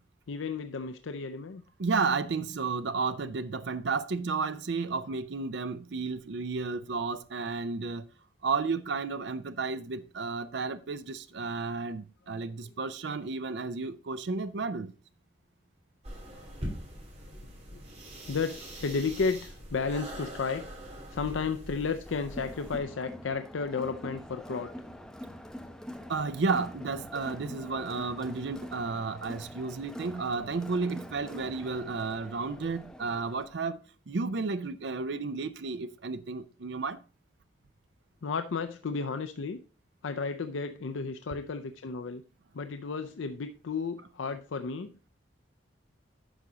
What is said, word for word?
even with the mystery element. Yeah, I think so. The author did the fantastic job, I'll say, of making them feel real flaws and uh, all you kind of empathize with uh, therapist, dis- uh, uh, like dispersion, even as you question it matters. That's a delicate balance to strike. Sometimes thrillers can sacrifice a character development for plot. Uh, yeah, that's uh, this is one uh, one didn't uh, I usually think. Uh, thankfully, it felt very well uh, rounded. Uh, what have you been like re- uh, reading lately, if anything, in your mind? Not much, to be honestly. I tried to get into historical fiction novel, but it was a bit too hard for me.